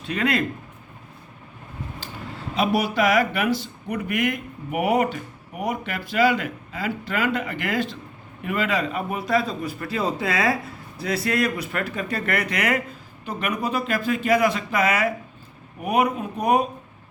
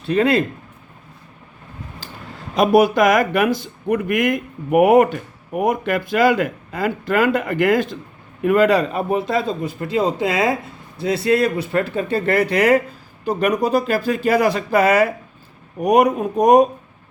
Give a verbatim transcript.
ठीक है नहीं। अब बोलता है गन्स कुड बी बॉट और captured and turned against invader. अब बोलता है तो घुसपैठिए होते हैं, जैसे ये घुसपैठ करके गए थे तो गन को तो कैप्चर किया जा सकता है और उनको